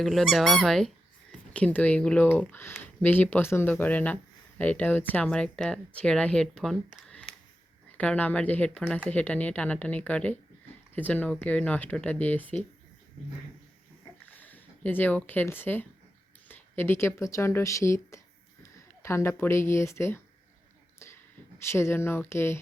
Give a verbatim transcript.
এগুলো দেওয়া হয়, কিন্তু এগুলো বেশি পছন্দ করে না। আর এটা হচ্ছে আমার একটা ছেঁড়া হেডফোন, কারণ আমার যে হেডফোন আছে সেটা নিয়ে টানাটানি করে, এজন্য ওকে ওই নষ্টটা দিয়েছি। এই যে ও খেলছে। এদিকে প্রচণ্ড শীত, ঠান্ডা পড়ে গিয়েছে, সেজন্য ওকে